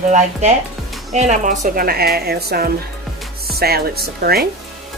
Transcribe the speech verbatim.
like that. And I'm also gonna add in some salad spray.